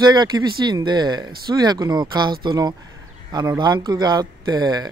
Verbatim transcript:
情勢が厳しいんで、数百のカーストのあのランクがあって、